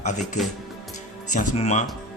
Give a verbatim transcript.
avec eux. C'est en ce moment